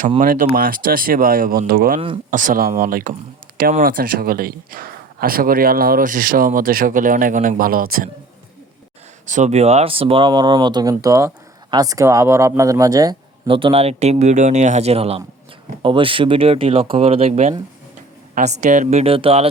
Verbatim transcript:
সম্মানিত মাছ চাষি ভাই ও বন্ধুগণ, আসসালামু আলাইকুম। কেমন আছেন সকলেই? আশা করি আল্লাহর অশেষ রহমতে সকলে অনেক অনেক ভালো আছেন। সো ভিউয়ার্স, বরাবরের মতো কিন্তু আজকেও আবার আপনাদের মাঝে নতুন আরেকটি ভিডিও নিয়ে হাজির হলাম। অবশ্যই ভিডিওটি লক্ষ্য করে দেখবেন। আজকের ভিডিওতে